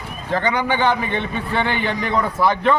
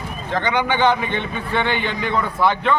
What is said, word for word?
జగనన్న గారిని గెలిపిస్తేనే ఇవన్నీ కూడా సాధ్యం.